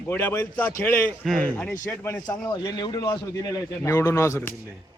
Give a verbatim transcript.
घोड्या बैलचा खेळ आहे आणि शेठ म्हणे चांगलं हे निवडून वासरू दिलेलं आहे त्यांना. निवडून वासरू दिले